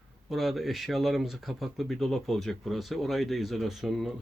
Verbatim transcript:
Orada eşyalarımızı kapaklı bir dolap olacak burası. Orayı da izolasyonunu